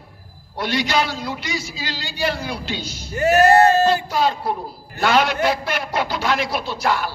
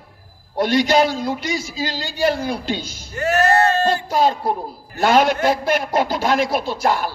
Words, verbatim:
Legal notice illegal notice প্রত্যাহার করুন, না হলে দেখবেন কত ধানে কত চাল।